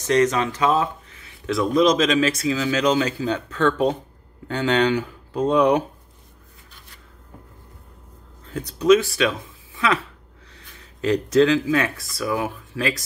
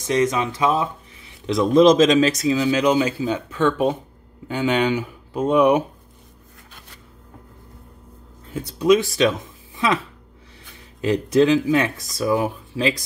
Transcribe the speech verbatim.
stays on top. There's a little bit of mixing in the middle, making that purple. And then below, it's blue still. Huh. It didn't mix, so makes